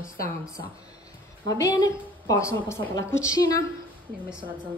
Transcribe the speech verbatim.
stanza. Va bene, poi sono passata alla cucina, mi ho messo la zanzara